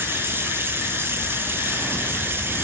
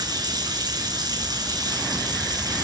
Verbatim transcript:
(no speech)